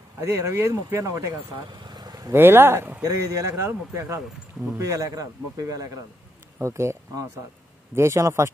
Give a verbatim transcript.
అదే ఇరవై ఐదు ముప్పై అన్న ఒకటే కదా సార్. వేల ఇరవై ఐదు వేల ఎకరాలు ముప్పై ఎకరాలు ముప్పై వేల ఎకరాలు ముప్పై వేల ఎకరాలు. Okay sir. దేశంలో ఫస్ట్